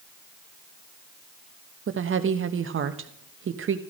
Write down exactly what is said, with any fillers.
With a heavy, heavy heart, he creaked